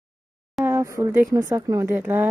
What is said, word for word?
Full देख्न सक्नुहुँदै होला।